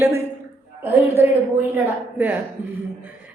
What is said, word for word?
അത് എടുത്തിട്ട് പോയില്ലടാ